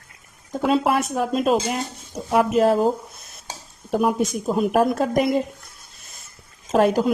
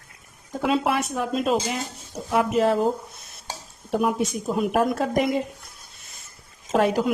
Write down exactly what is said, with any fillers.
तकरीबन पाँच से सात मिनट हो गए हैं। तो अब जो है वो तमाम पीसी को हम टर्न कर देंगे। फ्राई तो हम